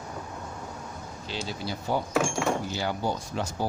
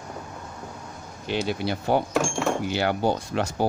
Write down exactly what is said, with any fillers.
Okay, dia punya fork gearbox sebelah sport.